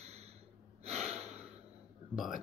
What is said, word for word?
But